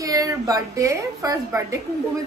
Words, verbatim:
এর birthday first birthday কুমকুমে